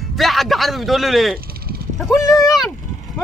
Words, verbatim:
في حاج حنفي بتقول له ليه؟ تاكل ليه يعني؟